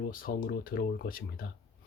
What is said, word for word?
성으로 들어올 것입니다.